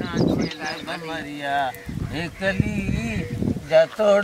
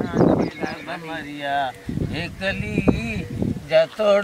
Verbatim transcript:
मरिया एकली जतोड़